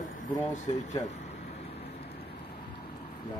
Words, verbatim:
Bronz heykel. Yani